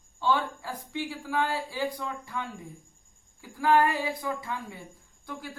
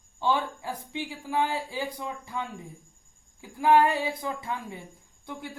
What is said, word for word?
और S P कितना है एक सौ अट्ठानवे, कितना है एक सौ अट्ठानवे। तो कितना